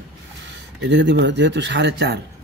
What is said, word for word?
এদিকে দিব যেহেতু সাড়ে চার